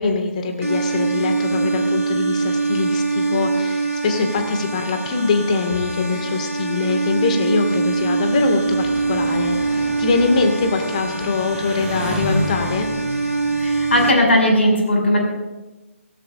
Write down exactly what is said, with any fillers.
Mi meriterebbe di essere riletto proprio dal punto di vista stilistico. Spesso infatti si parla più dei temi che del suo stile, che invece io credo sia davvero molto particolare. Ti viene in mente qualche altro autore da rivalutare? Anche Natalia Ginzburg, ma